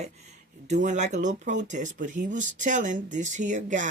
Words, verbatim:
doing like a little protest, but he was telling this here guy